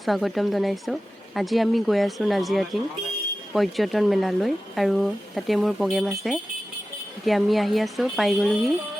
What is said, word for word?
স্বাগতম জনাইছোঁ। আজি আমি গৈ আছোঁ নাজিৰাটিং পৰ্যটন মেলালৈ আৰু তাতে মোৰ প্ৰগ্ৰেম আছে। এতিয়া আমি আহি আছোঁ, পাই গ'লোহি।